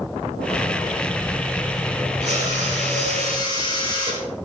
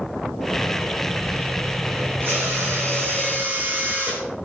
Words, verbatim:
(no speech)